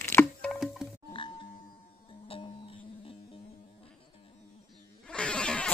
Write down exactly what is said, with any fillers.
(no speech)